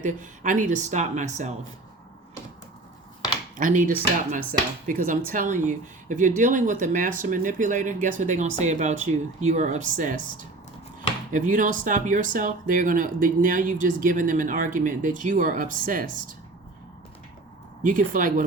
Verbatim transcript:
I need to stop myself. I need to stop myself because I'm telling you, if you're dealing with a master manipulator, guess what they're going to say about you? You are obsessed. If you don't stop yourself, they're going to, now you've just given them an argument that you are obsessed. You can feel like, what